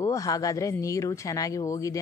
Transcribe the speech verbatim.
ಹಾಗಾದ್ರೆ ನೀರು ಚೆನ್ನಾಗಿ ಹೋಗಿದೆ